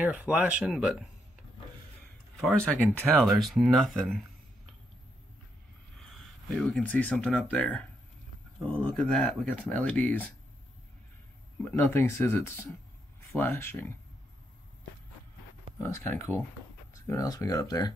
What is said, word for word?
here flashing, but as far as I can tell, there's nothing. Maybe we can see something up there. Oh, look at that. We got some L E Ds. But nothing says it's flashing. Oh, that's kind of cool. Let's see what else we got up there.